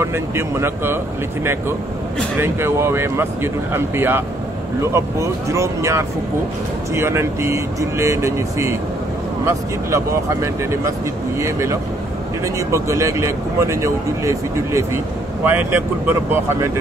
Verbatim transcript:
kon nañ démb nag li ci nekk dinañ koy woowee masjidul anbiya lu ëpp juróom-ñaar fukk ci yonent yi jullee nañu fii masjid la boo xamante ni masjid bu yéeme la dinañuy bëgg léeg-léeg ku mën a ñëw jullee fi jullee fi waaye nekkul bërëb boo xamante